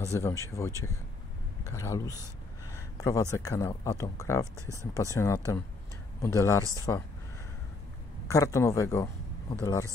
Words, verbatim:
Nazywam się Wojciech Karalus, prowadzę kanał Atomcraft, jestem pasjonatem modelarstwa, kartonowego modelarstwa.